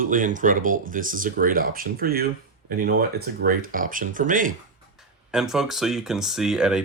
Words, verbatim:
absolutely incredible. This is a great option for you. And you know what? It's a great option for me. And folks, so you can see at a